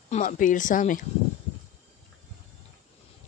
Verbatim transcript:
Mak Pir Sami.